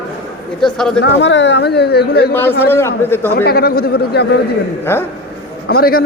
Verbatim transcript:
এটা সারা দিন আমার আমি এগুলো মাল সারা আপনি দিতে হবে টাকাটা ক্ষতিপূরণ কি আপনারা দিবেন হ্যাঁ আমার এখানে